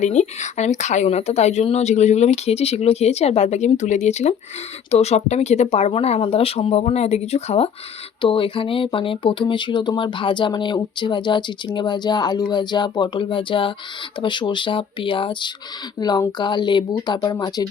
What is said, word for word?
পারিনি আর আমি খাইও না, তো তাই জন্য যেগুলো যেগুলো আমি খেয়েছি সেগুলো খেয়েছি আর বাদ বাকি আমি তুলে দিয়েছিলাম। তো সবটা আমি খেতে পারবো না, আমার দ্বারা সম্ভব না এত কিছু খাওয়া। তো এখানে মানে প্রথমে ছিল তোমার ভাজা, মানে উচ্ছে ভাজা, চিচিঙ্গে ভাজা, আলু ভাজা, পটল ভাজা, তারপর শসা, পেঁয়াজ, লঙ্কা, লেবু, তারপর মাছের